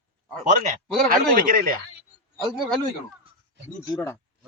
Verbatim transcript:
பாருங்க கல் வைக்கிறே இல்லையா அதுக்கு கல் வைக்கணும் நீ தூரடா